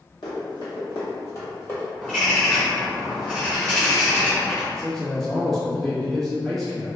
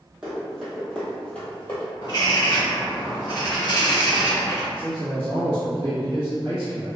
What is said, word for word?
Satan has almost completed his base camp.